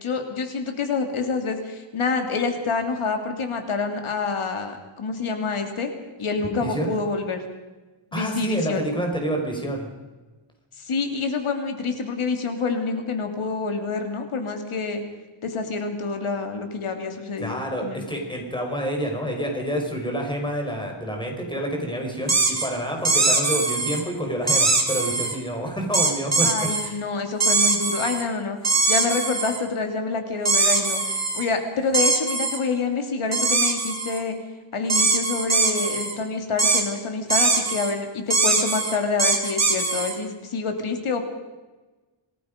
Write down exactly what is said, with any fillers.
Yo, yo siento que esas, esas veces, nada, ella estaba enojada porque mataron a, ¿cómo se llama este? Y él nunca vo- ¿Visión? pudo volver. Vi- Ah, Sí, sí, en la Visión. película anterior, Visión. Sí, y eso fue muy triste porque Visión fue el único que no pudo volver, ¿no? Por más que deshacieron todo la- lo que ya había sucedido Claro, con es él. que el trauma de ella, ¿no? Ella, ella destruyó la gema de la, de la mente, que era la que tenía visión, y para nada porque Thanos devolvió el tiempo y cogió la gema. Pero visión sí no, no volvió. Ay, no, eso fue muy duro. Ay, no, no, no. Ya me recordaste otra vez, ya me la quiero ver. Ay, no. Voy a, pero de hecho, mira que voy a ir a investigar eso que me dijiste al inicio sobre el Tony Stark, que no es Tony Stark, así que a ver, y te cuento más tarde a ver si es cierto, a ver si sigo triste o